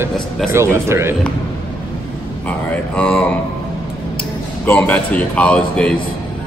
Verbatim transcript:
That's, that's I go left or right. All right. Um, going back to your college days,